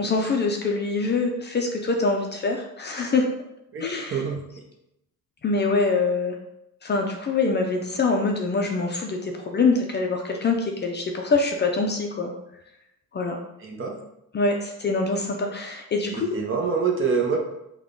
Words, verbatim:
On s'en fout de ce que lui il veut, fais ce que toi tu as envie de faire. Oui. Mais ouais, heu, enfin du coup, ouais, il m'avait dit ça en mode, heu: «Moi je m'en fous de tes problèmes, tu as qu'à aller voir quelqu'un qui est qualifié pour ça, je suis pas ton psy quoi». Voilà. Eh bah! Ouais, c'était une ambiance sympa et du Il coup était vraiment en mode, heu: «Moi»